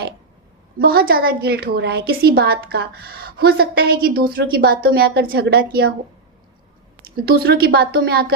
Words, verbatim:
बहुत ज़्यादा गिल्ट हो रहा है किसी बात का। हो सकता है कि दूसरों की बातों में आकर झगड़ा किया हो, दूसरों की बातों में आकर